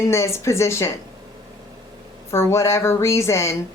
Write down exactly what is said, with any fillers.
in this position. For whatever reason,